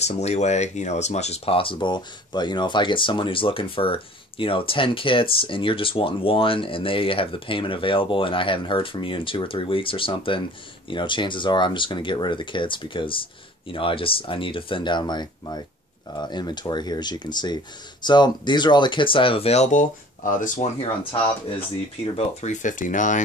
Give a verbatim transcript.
some leeway, you know, as much as possible. But, you know, if I get someone who's looking for, you know, ten kits and you're just wanting one and they have the payment available and I haven't heard from you in two or three weeks or something, you know, chances are I'm just going to get rid of the kits because, you know, I just, I need to thin down my, my uh, inventory here, as you can see. So these are all the kits I have available. Uh, this one here on top is the Peterbilt three fifty-nine.